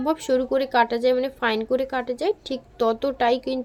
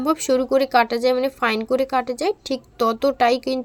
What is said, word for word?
সম্ভব সরু করে কাটা যায়, মানে ফাইন করে কাটা যায়, ঠিক ততটাই কিন্তু